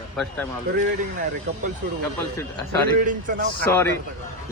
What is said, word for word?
First time आलो. Pre wedding नाही रे, couple shoot. Couple shoot sorry sorry